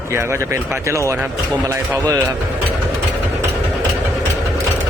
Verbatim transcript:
เกียร์ก็จะเป็นปาเจโร่ครับพวงมาลัยพาวเวอร์ครับ